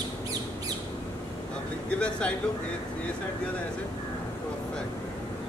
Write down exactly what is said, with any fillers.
Give that side look. A side, the other side. Perfect.